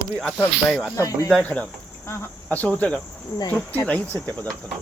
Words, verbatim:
आता नाही, आता मैदा खडा असं होतं का? तृप्ती नाहीच आहे त्या पदार्थाला.